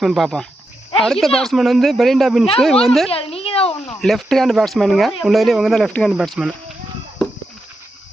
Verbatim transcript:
Batsman பார்ப்போம். அடுத்த batsman வந்து பெலிண்டா பின்ஸ். இவங்க வந்து லெஃப்ட் ஹேண்ட் பேட்ஸ்மேனுங்க. உள்ளதுலேயே இவங்க தான் லெஃப்ட் ஹேண்ட் பேட்ஸ்மேன்.